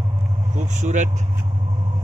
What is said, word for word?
खूबसूरत